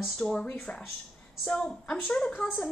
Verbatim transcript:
store refresh. So I'm sure the constant